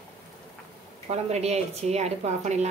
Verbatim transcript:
குழம்பு ரெடி ஆயிடுச்சு. அடுப்பு ஆஃப் பண்ணிடலாம்.